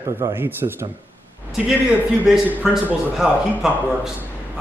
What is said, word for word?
of uh, heat system. To give you a few basic principles of how a heat pump works,